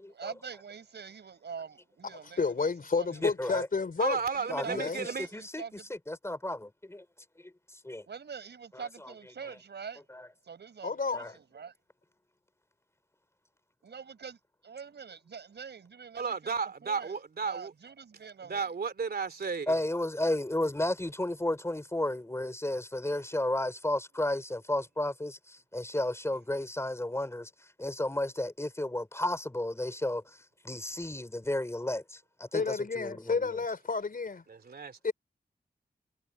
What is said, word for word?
I think when he said he was um he'll let Still me know waiting some for the stuff, he Yeah, book right. chapter and Hold on, verse. hold on. Let me, No, let he me you get, let me. sick. he You was sick? You talking. sick? That's not a problem. Yeah. Wait a minute, he was talking to the church, right? So these are Hold the on. All right. Christians, right? No, because wait a minute, Ja- James, you didn't let Hold me on, finish the Doc, Doc, point what- Doc, about Judas being a Doc. elect. What did I say? Hey, it was hey, it was Matthew twenty four twenty four where it says, "For there shall rise false Christs and false prophets, and shall show great signs and wonders, insomuch that if it were possible, they shall deceive the very elect." I Say think that that's what you again. Say that mean. last part again. That's nasty.